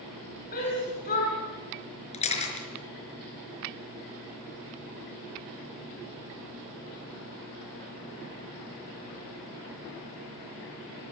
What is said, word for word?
(no speech)